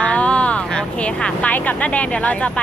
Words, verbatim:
อ๋อโอเคค่ะไปกับน้าแดงเดี๋ยวเราจะไป